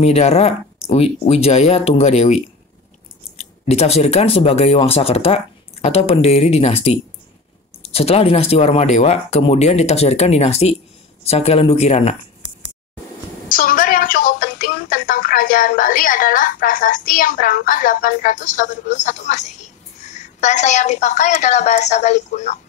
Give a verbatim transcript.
Midara Wijaya Tunggadewi. Ditafsirkan sebagai Wangsakerta atau pendiri dinasti. Setelah dinasti Warmadewa, kemudian ditafsirkan dinasti Sakelendukirana. Sumber yang cukup penting tentang kerajaan Bali adalah prasasti yang berangka delapan ratus delapan puluh satu Masehi. Bahasa yang dipakai adalah bahasa Bali kuno.